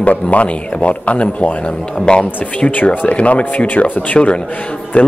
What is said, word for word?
about money, about unemployment, about the future of the economic future of the children. They